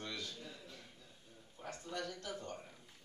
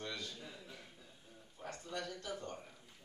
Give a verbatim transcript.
Hoje. Quase toda a gente adora.